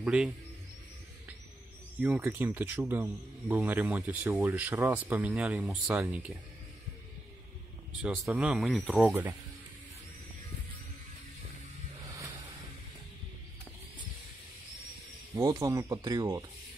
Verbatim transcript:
рублей. И он каким-то чудом был на ремонте всего лишь раз, поменяли ему сальники. Все остальное мы не трогали. Вот вам и Патриот.